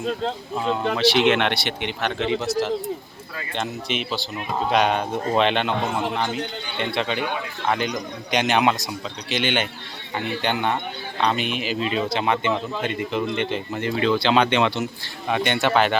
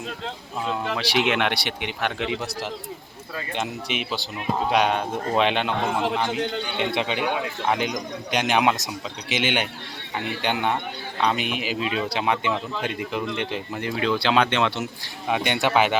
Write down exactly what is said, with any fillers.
म्हशी घेणारे शेतकरी फार गरीब असतात, त्यांची फसवणूक व्हायला नको म्हणून आम्ही त्यांच्याकडे आलेलो, त्यांनी आम्हाला संपर्क केलेला आहे आणि त्यांना आम्ही व्हिडिओच्या माध्यमातून खरेदी करून देतो आहे. म्हणजे व्हिडिओच्या माध्यमातून त्यांचा फायदा